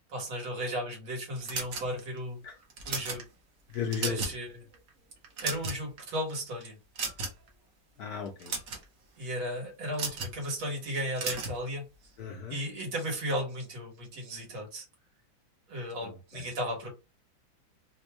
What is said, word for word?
Pá, se nós não arranjámos bilhetes, vamos ir a um bar ver o, o jogo. Ver o jogo? Mas, era um jogo Portugal-Macedónia. Ah, ok. E era, era a última, que a Macedónia tinha ganhado a Itália. Uhum. E, e também foi algo muito, muito inusitado. Uh, algo que ninguém estava a,